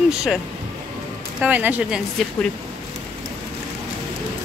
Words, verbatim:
Давай на жерден іздеп көрейік.